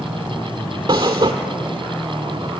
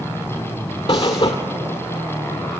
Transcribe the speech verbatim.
(no speech)